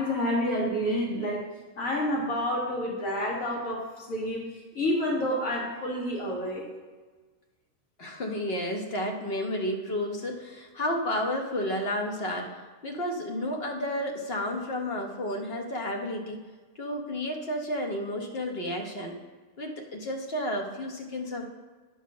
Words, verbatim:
heavy again, like I am about to be dragged out of sleep, even though I'm fully awake. Yes, that memory proves how powerful alarms are because no other sound from a phone has the ability to create such an emotional reaction with just a few seconds of